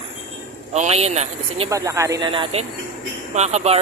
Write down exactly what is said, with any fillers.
O ngayon na, gusto nyo ba lakarin na natin mga kabar?